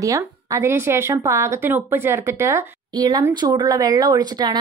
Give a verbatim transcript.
ആദ്യം അതിനുശേഷം പാകത്തിന് ഉപ്പ് ചേർത്തിട്ട് ഇളം ചൂടുള്ള വെള്ളം ഒഴിച്ചിട്ടാണ്